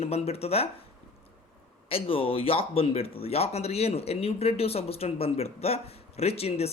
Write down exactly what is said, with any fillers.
ಬಂದುಬಿಡ್ತದೆ, egg ಯಾಕ್ ಬಂದುಬಿಡ್ತದೆ. ಯಾಕ್ ಅಂದ್ರೆ ಏನು, A nutritive substance ಬಂದುಬಿಡ್ತದೆ rich in this